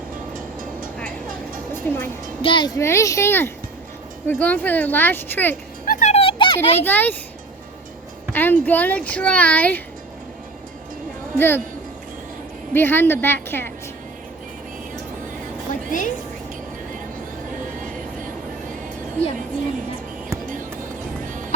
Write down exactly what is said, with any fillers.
Alright, let's do mine. Guys, ready? Hang on. We're going for the last trick. I kinda like that. Today, guys, I'm gonna try the behind the back catch. Like this? Yeah, behind the back.